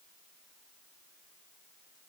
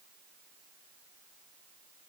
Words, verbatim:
(no speech)